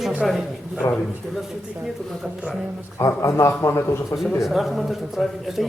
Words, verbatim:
Правильник. Правильник. У нас тут их нет, но это правильник. А, а Нахман это уже фамилия? Нахман это правильник. Это